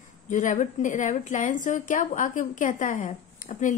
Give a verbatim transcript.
जो rabbit rabbit lion से क्या आके कहता है अपने